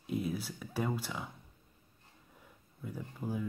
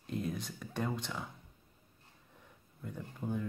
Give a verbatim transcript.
is Delta with a blue